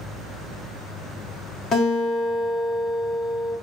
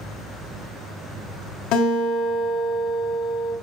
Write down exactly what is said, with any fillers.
(no speech)